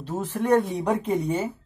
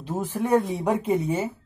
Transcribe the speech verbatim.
दूसरे लीवर के लिए